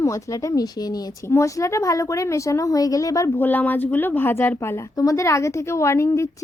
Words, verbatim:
মশলাটা মিশিয়ে নিয়েছি। মশলাটা ভালো করে মেশানো হয়ে গেলে এবার ভোলা মাছগুলো ভাজার পালা। তোমাদের আগে থেকে ওয়ার্নিং দিচ্ছি,